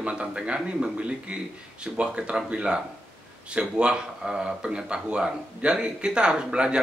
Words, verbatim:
Kalimantan Tengah ini memiliki sebuah keterampilan, sebuah uh, pengetahuan. Jadi kita harus belajar